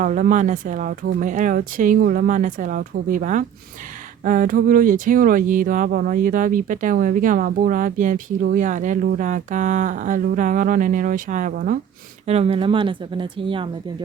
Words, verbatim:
လက်မနှစ်ဆယ်လောက်ထိုးမယ်အဲ့တော့ချင်းကိုလက်မနှစ်ဆယ်လောက်ထိုးပေးပါအဲထိုးပြီးလို့ရချင်းကိုတော့ရေသွားပေါ့နော်ရေသွားပြီးပက်တန်ဝယ်ပြီးကမှပို့တာပြန်ဖြီလို့ရတယ်လိုတာကလိုတာကတော့နည်းနည်းတော့ရှားရပါတော့အဲ့တော့လက်မနှစ်ဆယ်ဘယ်နှချင်းရမယ်ပြန်